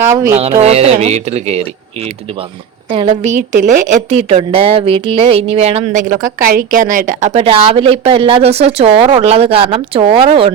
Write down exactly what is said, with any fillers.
ആ വീട്ടിലോട്ട് ഞങ്ങൾ കേറി വീട്ടില് വന്നു ഞങ്ങള് വീട്ടില് എത്തിയിട്ടുണ്ട് വീട്ടില് ഇനി വേണം എന്തെങ്കിലുമൊക്കെ കഴിക്കാനായിട്ട്. അപ്പൊ രാവിലെ ഇപ്പൊ എല്ലാ ദിവസവും ചോറുള്ളത് കാരണം ചോറ്